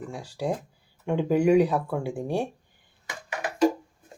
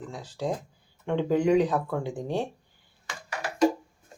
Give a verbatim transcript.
ಅಷ್ಟೇ ನೋಡಿ. ಬೆಳ್ಳುಳ್ಳಿ ಹಾಕ್ಕೊಂಡಿದ್ದೀನಿ.